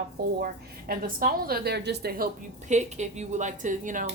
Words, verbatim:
four, and the stones are there just to help you pick if you would like to, you know,